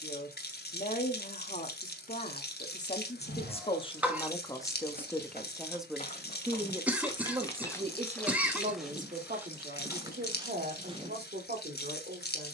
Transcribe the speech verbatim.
Mary, her heart was glad that the sentence of expulsion from Manor Cross still stood against her husband, feeling that six months of reiterated longings for a Fotheringay would kill her and the possible Fotheringay also.